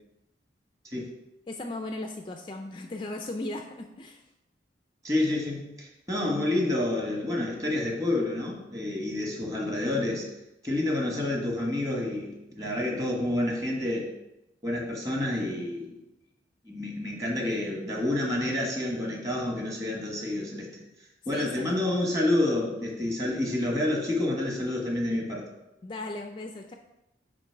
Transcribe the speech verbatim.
Sí. Esa es más o menos la situación, resumida. Sí, sí, sí. No, muy lindo. eh, Bueno, historias de pueblo, ¿no? Eh, y de sus alrededores. Qué lindo conocer de tus amigos y la verdad que todos muy buena gente, buenas personas y, y me, me encanta que de alguna manera sigan conectados aunque no se vean tan seguidos, Celeste. Sí, Bueno, te sí. mando un saludo, este, y, sal- y si los veo a los chicos, mandale saludos también de mi parte. Dale, un beso, chao.